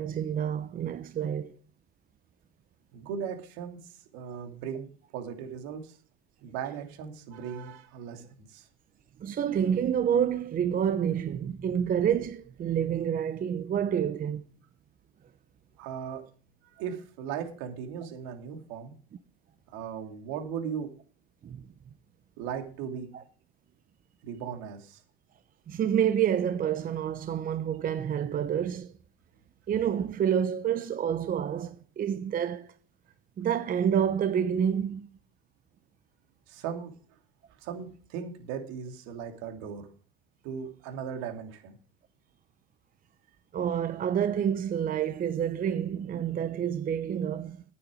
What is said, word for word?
in the next life. Good actions uh, bring positive results, bad actions bring uh, lessons. So, thinking about recognition, encourage living rightly. What do you think? Uh, if life continues in a new form, uh, what would you like to be reborn as? Maybe as a person or someone who can help others. You know, philosophers also ask, is that the end of the beginning? Some some think death is like a door to another dimension. Or other things, life is a dream and that is waking up.